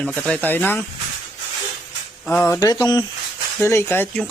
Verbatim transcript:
Magka-try tayo ng uh, diretong relay kahit yung